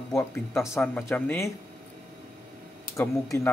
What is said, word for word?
buat pintasan macam ni, kemungkinan